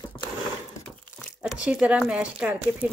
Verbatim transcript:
अच्छी तरह मैश करके फिर